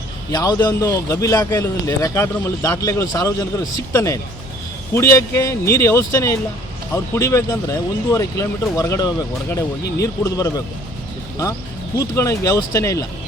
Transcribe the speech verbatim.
ಯಾವುದೇ ಒಂದು ಗಬಿಲಾಕ ಇಲ್ಲದಲ್ಲಿ ರೆಕಾರ್ಡ್ ರೂಮಲ್ಲಿ ದಾಖಲೆಗಳು ಸಾರ್ವಜನಿಕರು ಸಿಗ್ತಾನೆ ಇಲ್ಲ. ಕುಡಿಯೋಕ್ಕೆ ನೀರು ವ್ಯವಸ್ಥೆನೇ ಇಲ್ಲ. ಅವ್ರು ಕುಡಿಬೇಕಂದ್ರೆ ಒಂದೂವರೆ ಕಿಲೋಮೀಟ್ರ್ ಹೊರಗಡೆ ಹೋಗ್ಬೇಕು, ಹೊರಗಡೆ ಹೋಗಿ ನೀರು ಕುಡಿದು ಬರಬೇಕು. ಹಾಂ ಕೂತ್ಕೊಳ್ಳೋಕ್ಕೆ ವ್ಯವಸ್ಥೆನೇ ಇಲ್ಲ.